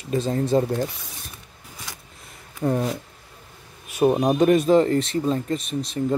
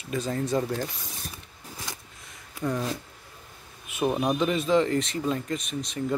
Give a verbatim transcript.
designs are there. Uh, so another is the A C blankets in single